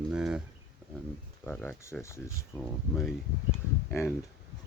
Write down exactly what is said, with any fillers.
there, and that access is for me and